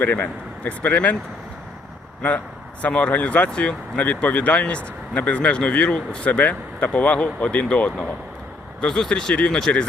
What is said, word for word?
Експеримент. Експеримент на самоорганізацію, на відповідальність, на безмежну віру в себе та повагу один до одного. До зустрічі рівно через